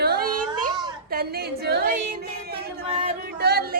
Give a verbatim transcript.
જોઈને તને જોઈને દિલ મારું ડોલે